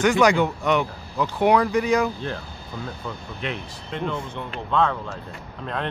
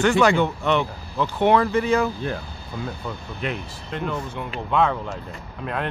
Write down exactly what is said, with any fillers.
This is like a, a, a corn video? Yeah, for, for, for Gage. Didn't know it was going to go viral like that. I mean, I didn't